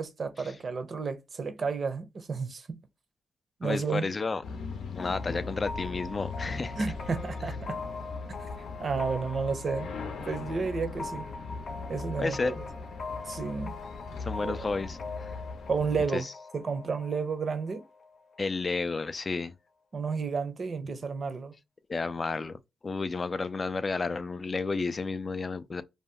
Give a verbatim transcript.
hasta para que al otro le, se le caiga. O sea, no Pues por sé. eso, una batalla contra ti mismo. Ah, bueno, no lo sé. Pues yo diría que sí. Es una Puede ser, buena. Sí. son buenos hobbies. O un Lego. Entonces, Se compra un Lego grande, el Lego, sí, uno gigante y empieza a armarlo. llamarlo. Uy, yo me acuerdo algunas me regalaron un Lego y ese mismo día me puse